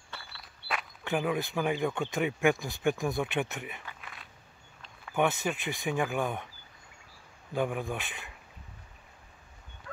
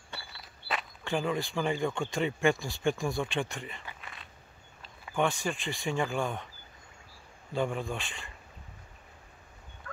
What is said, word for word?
Krenuli smo negdje oko tri petnaest, petnaest do četiri. Pasječ i Sinja glava. Dobro došli.